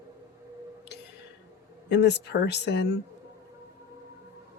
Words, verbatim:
And this person